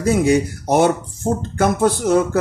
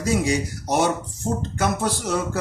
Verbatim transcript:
देंगे और foot compass